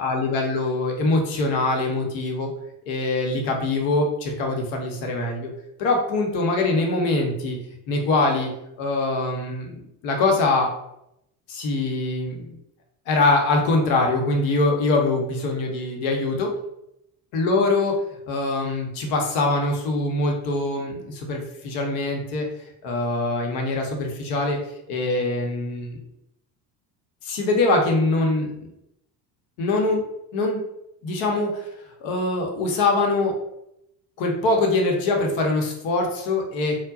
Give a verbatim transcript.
a livello emozionale, emotivo, ehm, li capivo, cercavo di farli stare meglio. Però appunto magari nei momenti nei quali, uhm, la cosa si era al contrario, quindi io io avevo bisogno di di aiuto, loro, uhm, ci passavano su molto superficialmente, uhm, in maniera superficiale, ehm, si vedeva che non non u non diciamo, uhm, usavano quel poco di energia per fare uno sforzo e